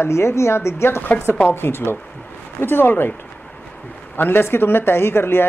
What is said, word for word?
लिए कि यहाँ दिख गया तो खट से पाँव खींच लो, which is all right, unless कि तुमने तय ही कर लिया है